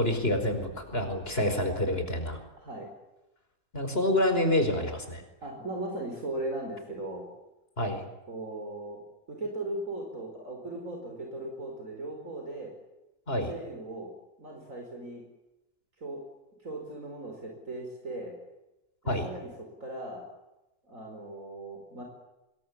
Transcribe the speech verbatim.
取引が全部あの記載されてるみたいな、はい、なんかそのぐらいのイメージがありますね。あ、まあ、まさにそれなんですけど、はい、こう受け取る方と送る方と受け取る方とで両方でチェーンをまず最初に 共, 共通のものを設定して、はい、さらにそこからあの、ま、